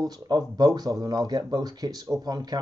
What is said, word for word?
of both of them, and I'll get both kits up on camera